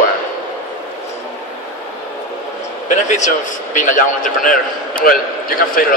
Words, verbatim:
Benefits of being a young entrepreneur. Well, you can fail